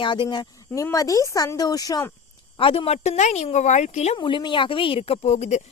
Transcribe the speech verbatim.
அதுங்க நிம்மதி, சந்தோஷம் அது மட்டும்தான் இனி உங்க வாழ்க்கையில முழுமையாகவே இருக்க போகுது.